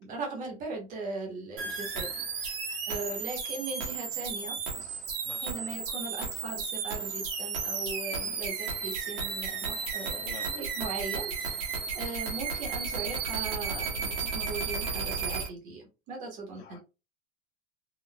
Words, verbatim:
رغم البعد ال الجسدي. آآ لكن من جهة تانية نعم، حينما يكون الأطفال صغار جدًا أو لا يزال في سن مح نعم، آآ معيّن، آآ ممكن أن تعيق التكنولوجيا الحياة العائلية. ماذا تظن نعم. أنت؟